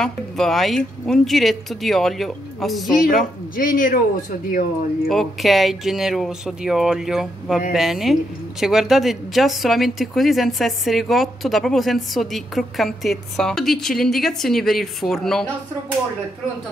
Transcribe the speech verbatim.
Vai, un giretto di olio a un sopra. Generoso di olio. Ok, generoso di olio, va eh, bene. Sì. Cioè guardate, già solamente così, senza essere cotto, dà proprio senso di croccantezza. Dici le indicazioni per il forno. Allora, il nostro pollo è pronto